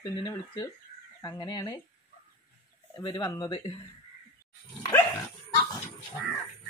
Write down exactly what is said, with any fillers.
കുഞ്ഞിനെ വിളിച്ചു. അങ്ങനെയാണ് ഇവർ വന്നത്.